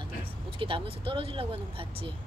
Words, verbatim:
어떻게 나무에서 떨어지려고 하는 거 봤지?